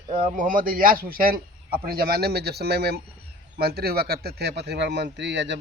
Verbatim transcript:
मोहम्मद इलियास हुसैन अपने ज़माने में जब समय में मंत्री हुआ करते थे, पथरीवाल मंत्री, या जब